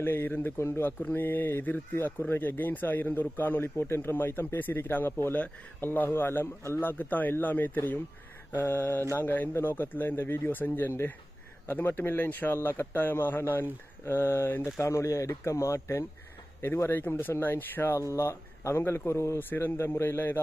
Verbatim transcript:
இருந்து கொண்டு அக்குர்ணையை எதிர்த்து அக்குர்ணைக்கு எகெயின்ஸா இருந்த ஒரு காணொலி போட்டுன்ற மாதிரி தான் பேசியிருக்கிறாங்க போல. அல்லாஹு அலம், அல்லாஹ்க்கு தான் எல்லாமே தெரியும் நாங்க எந்த நோக்கத்துல இந்த வீடியோ செஞ்சேன்னு. அது மட்டும் இல்லை, இன்ஷா அல்லாஹ் கட்டாயமாக நான் இந்த காணொலியை எடுக்க மாட்டேன். எதுவரைக்கும் சொன்னா இன்ஷா அல்லாஹ் அவங்களுக்கு ஒரு சிறந்த முறையில்